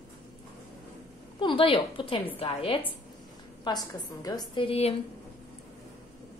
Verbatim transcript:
Bunda yok. Bu temiz gayet. Başkasını göstereyim.